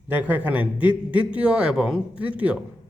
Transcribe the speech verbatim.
দেখো এখানে দ্বিতীয় এবং তৃতীয়